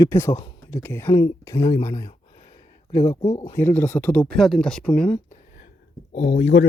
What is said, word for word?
늪에서 이렇게 하는 경향이 많아요. 그래갖고 예를 들어서 더 높여야 된다 싶으면 어 이거를